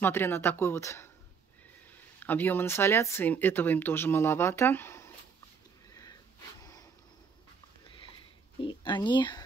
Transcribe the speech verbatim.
Смотря на такой вот объем инсоляции, этого им тоже маловато. И они